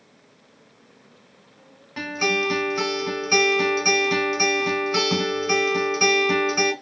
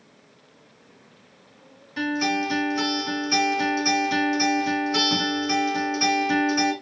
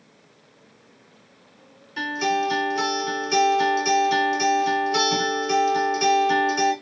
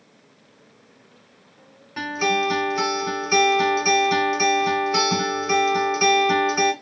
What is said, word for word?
(no speech)